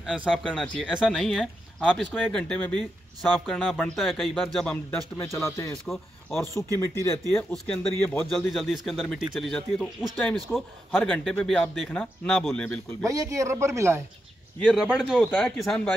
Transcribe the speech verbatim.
साफ़ करना चाहिए, ऐसा नहीं है। आप इसको एक घंटे में भी साफ़ करना बनता है। कई बार जब हम डस्ट में चलाते हैं इसको और सूखी मिट्टी रहती है उसके अंदर, ये बहुत जल्दी जल्दी इसके अंदर मिट्टी चली जाती है, तो उस टाइम इसको हर घंटे पे भी आप देखना ना भूलें बिल्कुल भी। भैया कि ये रबड़ मिला है, ये रबड़ जो होता है किसान भाई